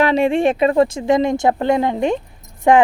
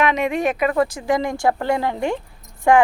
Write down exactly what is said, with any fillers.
అనేది ఎక్కడికి వచ్చిందని నేను చెప్పలేనండి.